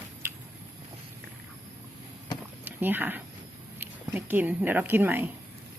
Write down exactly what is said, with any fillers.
นี่ค่ะไม่กินเดี๋ยวเรากินใหม่